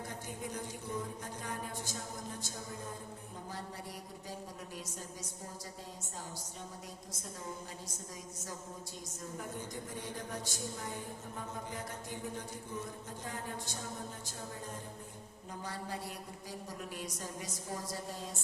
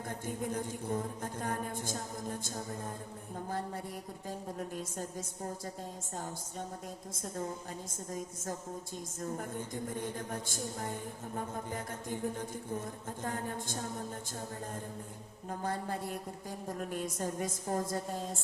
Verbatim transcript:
Con Atana Chavala Chavala Naman Maria Kurpen Bolole Service Pojate Saustramade Tusado Anisado Zopo Jizu Bagutu Mirena Bachimai Amapapia Cativiloticor Atana Chavala Chavala Naman Maria Kurpen Bolole Service Pojate